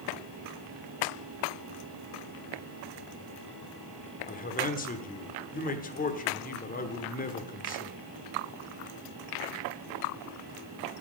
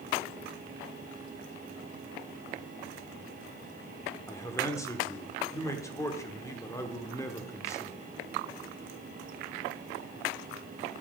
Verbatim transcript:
I have answered you. You may torture me, but I will never consent.